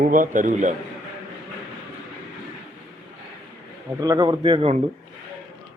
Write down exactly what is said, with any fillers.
രൂപ തരൂല. ഹോട്ടലൊക്കെ വൃത്തിയൊക്കെ ഉണ്ട്.